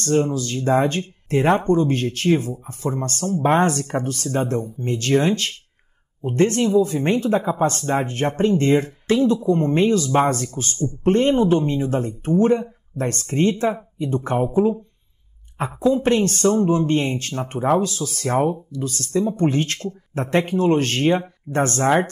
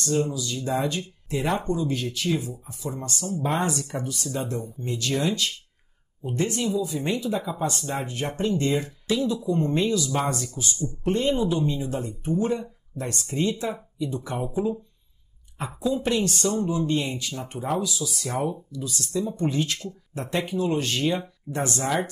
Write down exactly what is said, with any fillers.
anos de idade terá por objetivo a formação básica do cidadão, mediante o desenvolvimento da capacidade de aprender, tendo como meios básicos o pleno domínio da leitura, da escrita e do cálculo, a compreensão do ambiente natural e social, do sistema político, da tecnologia, das artes